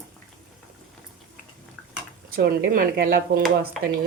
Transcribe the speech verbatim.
చూడండి మనకి ఎలా పొంగు వస్తాయి